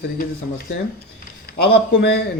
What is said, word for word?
तरीके से समझते हैं। अब आपको मैं